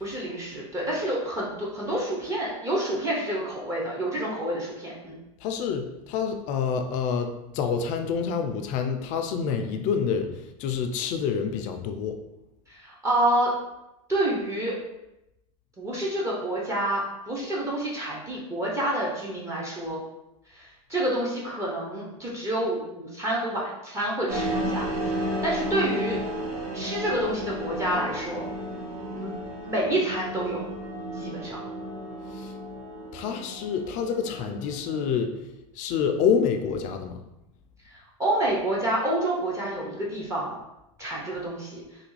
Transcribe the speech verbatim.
不是零食，对，但是有很多很多薯片，有薯片是这个口味的，有这种口味的薯片，嗯。它是它呃呃早餐、中餐、午餐，它是哪一顿的，就是吃的人比较多？呃，对于不是这个国家，不是这个东西产地国家的居民来说，这个东西可能就只有午餐和晚餐会吃一下，但是对于吃这个东西的国家来说，嗯，每一餐都有，基本上。它是它这个产地是是欧美国家的吗？欧美国家、欧洲国家有一个地方产这个东西，